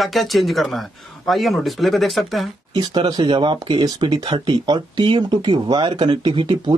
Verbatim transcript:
क्या क्या चेंज करना है आइए हम लोग डिस्प्ले पे देख सकते हैं। इस तरह से जब आपके एस पी डी थर्टी और टी एम टू की वायर कनेक्टिविटी पूरी